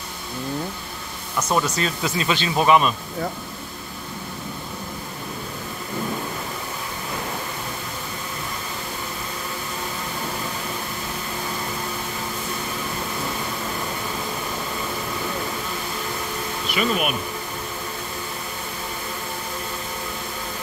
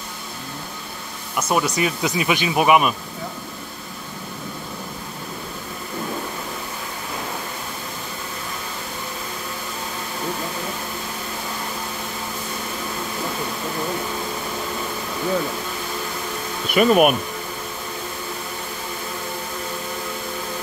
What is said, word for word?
Achso, das, das sind die verschiedenen Programme. Ja. Ist schön geworden.